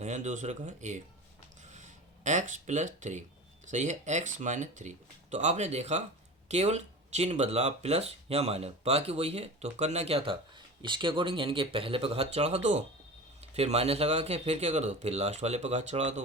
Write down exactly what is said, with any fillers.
यहाँ दो सौ रखा है ए, एक्स प्लस थ्री, सही है, एक्स माइनस थ्री। तो आपने देखा केवल चिन्ह बदला, प्लस या माइनस, बाकी वही है। तो करना क्या था, इसके अकॉर्डिंग यानी कि पहले पे हाथ चढ़ा दो, फिर माइनस लगा के फिर क्या कर दो, फिर लास्ट वाले पे हाथ चढ़ा दो।